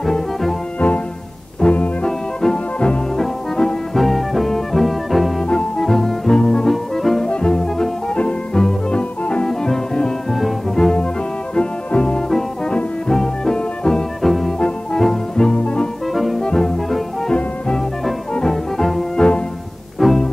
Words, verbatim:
(no speech)